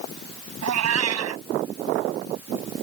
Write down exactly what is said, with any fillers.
(no speech)